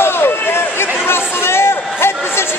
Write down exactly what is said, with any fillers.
You can wrestle there. Head position